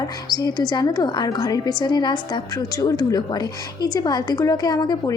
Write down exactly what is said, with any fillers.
সেহেতু জানো তো আর ঘরের পেছনে রাস্তা প্রচুর ধুলো পড়ে। এই যে বালতিগুলোকে আমাকে